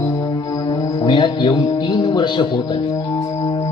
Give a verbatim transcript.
पुण्यात येऊन तीन वर्ष होत आली.